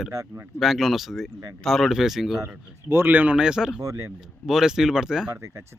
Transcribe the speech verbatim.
Bank loan వస్తుంది. Tar road facing. బోర్లు ఏమైనా ఉన్నాయా సార్? బోర్లు ఏం లేవు. బోర్ వేస్తే నీళ్ళు పడతాయా? పడతాయి ఖచ్చితంగా.